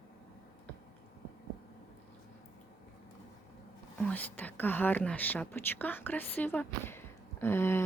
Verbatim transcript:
Ось така гарна шапочка красива.